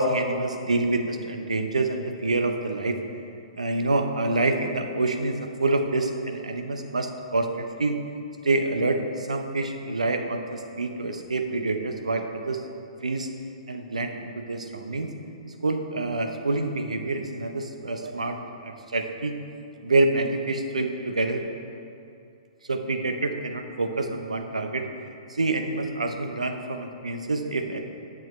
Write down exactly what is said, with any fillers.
how animals deal with the st- dangers and the fear of the life. Uh, you know, uh, life in the ocean is uh, full of risk, and animals must constantly stay alert. Some fish rely on the speed to escape predators, while others freeze and blend into their surroundings. School, uh, schooling behavior is another s- uh, smart uh, strategy where many fish swim together so predators cannot focus on one target. Sea animals also learn from experiences. If